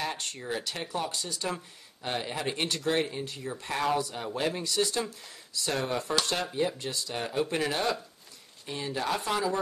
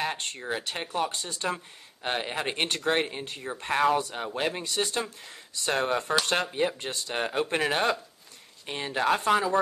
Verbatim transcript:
attach your uh, TechLock system, uh, how to integrate it into your PALS uh, webbing system. So uh, first up, yep, just uh, open it up, and uh, I find it works